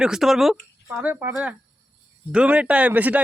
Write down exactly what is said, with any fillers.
খুঁজতে পারবো? পাবে পাবে। দু মিনিট টাইম, বেশি টাইম